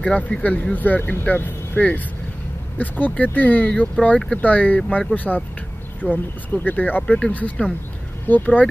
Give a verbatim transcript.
graphical user interface इसको कहते हैं, जो प्रोवाइड करता है माइक्रोसॉफ्ट, जो हम उसको कहते हैं ऑपरेटिंग सिस्टम, वो प्रोवाइड